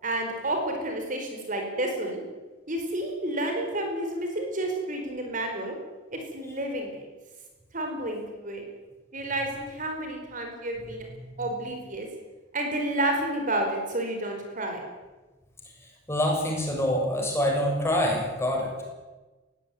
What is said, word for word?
and awkward conversations like this one. You see, learning feminism isn't just reading a manual, it's living it, stumbling through it, realizing how many times you have been oblivious, and then laughing about it so you don't cry. Laughing so, do- so I don't cry. Got it.